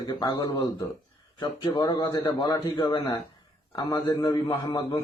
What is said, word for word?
পাগল বলতো। সবচেয়ে বড় কথা, এটা বলা ঠিক হবে না, আমাদের নবী মুহাম্মদ